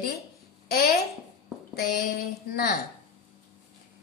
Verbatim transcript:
Etna.